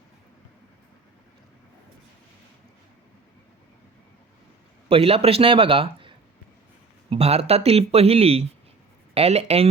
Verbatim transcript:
पहिला प्रश्न आहे बघा, भारतातील पहिली एल एन